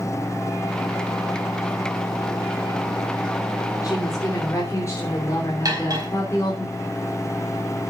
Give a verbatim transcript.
She was given refuge to her lover, no doubt. But the old